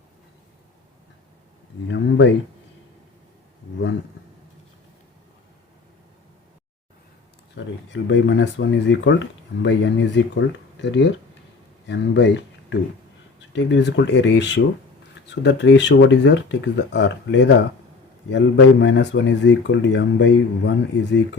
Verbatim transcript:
m by one, sorry, L by minus one is equal to m by n is equal to there here n by two. So take this is equal to a ratio. So that ratio what is there? Take is the r. Leda L by minus one is equal to m by one is equal